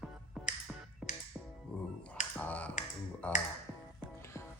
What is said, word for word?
Ooh, ah, ooh, ah.